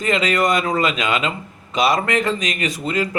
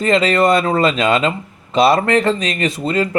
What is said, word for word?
തൃപ്തിയടയുവാനുള്ള ജ്ഞാനം. കാർമേഘം നീങ്ങി സൂര്യൻ